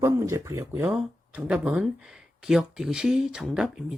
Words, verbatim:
번 문제 풀이였고요. 정답은 기억 디귿이 정답입니다.